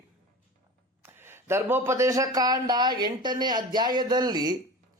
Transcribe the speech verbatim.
ಧರ್ಮೋಪದೇಶ ಕಾಂಡ ಎಂಟನೇ ಅಧ್ಯಾಯದಲ್ಲಿ